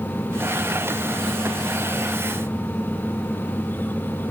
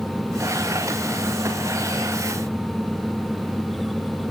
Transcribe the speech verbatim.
(no speech)